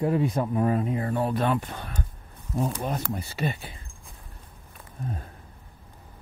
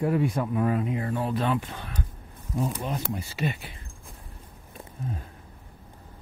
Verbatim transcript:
Gotta be something around here, an old dump. Oh, lost my stick.